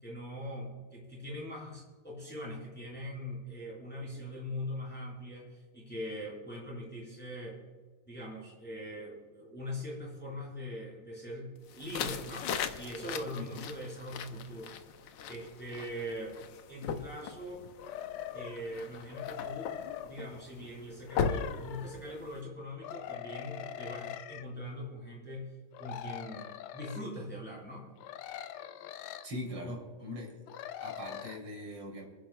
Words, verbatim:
que, no, que, que tienen más opciones, que tienen eh, una visión del mundo más amplia y que pueden permitirse, digamos, eh, unas ciertas formas de, de ser libres, y eso es lo mucho de esa cultura. Este, en tu caso, eh, imagino que tú, digamos, si bien le sacaste el provecho económico, también te vas encontrando con gente con quien disfrutas de hablar, ¿no? Sí, claro, hombre, aparte de, okay,